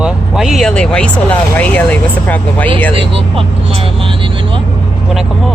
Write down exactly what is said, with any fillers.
Why you yelling? Why you so loud? Why you yelling? What's the problem? Why you yelling? Go pack tomorrow morning when what? When I come home.